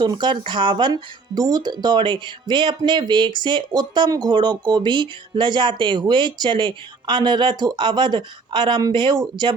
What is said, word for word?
सुनकर धावन दूत दौड़े। वे अपने वेग से उत्तम घोड़ों को भी लजाते हुए चले। अनरथ अवध आरंभेउ। जब